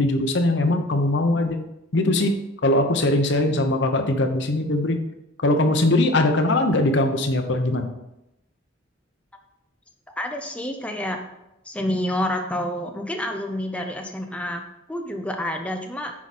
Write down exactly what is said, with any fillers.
di jurusan yang emang kamu mau aja. Gitu sih kalau aku sharing-sharing sama kakak tingkat di sini, Febri. Kalau kamu sendiri ada kenalan nggak di kampus ini apa gimana? Ada sih kayak senior atau mungkin alumni dari S M A aku juga ada, cuma